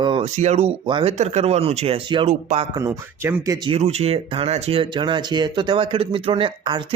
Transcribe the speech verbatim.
શિયાળુ વાવેતર કરવાનું છે, શિયાળુ પાકનું, જેમ કે જીરું છે, ધાણા છે, ચણા છે, તો તેવા ખેડૂત મિત્રોને આર્થિક